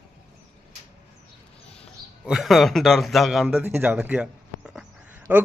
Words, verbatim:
ਡਰਦਾ ਕੰਧ ਤੇ ਚੜ ਗਿਆ।